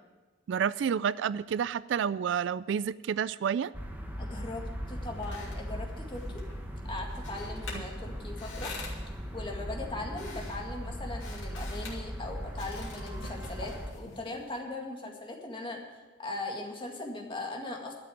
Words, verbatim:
جرّبتِ لغات قبل كده حتى لو لو basic كده شوية؟ جرّبت طبعًا، جرّبت تركي، قعدت أتعلّم تركي فترة، ولمّا باجي أتعلّم، باتعلّم مثلًا من الأغاني أو باتعلّم من المسلسلات، والطريقة اللي باتعلّم بيها من المسلسلات إن أنا آآ يعني مسلسل بيبقى أنا أصلًا